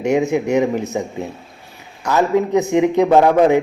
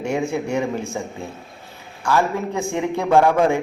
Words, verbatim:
ढेर से ढेर मिल सकते हैं। आलपिन के सिर के बराबर है